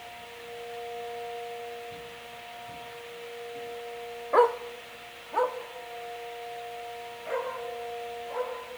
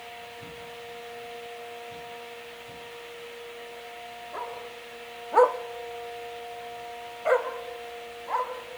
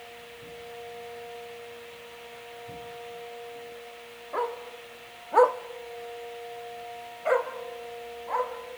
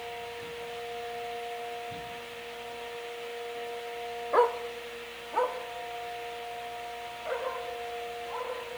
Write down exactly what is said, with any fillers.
(no speech)